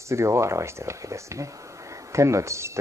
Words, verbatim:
質量を表しているわけですね。天の父と